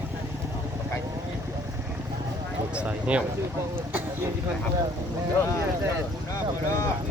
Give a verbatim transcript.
รถใส่เหี้ยว